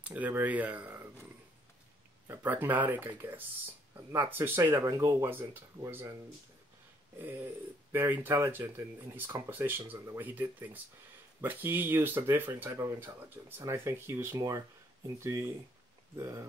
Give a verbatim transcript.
They're very uh, pragmatic, I guess. Not to say that Van Gogh wasn't wasn't uh, very intelligent in, in his compositions and the way he did things, but he used a different type of intelligence, and I think he was more into the